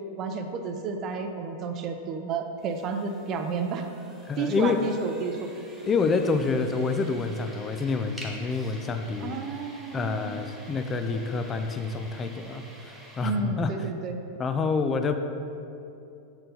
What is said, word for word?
完全不只是在我们中学读的，可以算是表面吧，基础啊，基础基础。因为我在中学的时候，我也是读文商的，我也是念文商，因为文商比、哦、呃那个理科班轻松太多了。嗯，对对对。然后我的